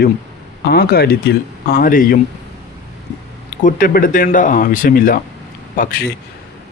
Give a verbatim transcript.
ആ കാര്യത്തിൽ ആരെയും കുറ്റപ്പെടുത്തേണ്ട ആവശ്യമില്ല. പക്ഷേ